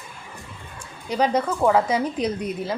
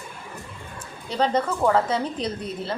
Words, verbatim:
এবার দেখো কড়াতে আমি তেল দিয়ে দিলাম।